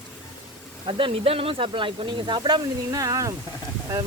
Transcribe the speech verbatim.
அதான் நிதானமாக சாப்பிடலாம். இப்போ நீங்கள் சாப்பிடாம இருந்தீங்கன்னா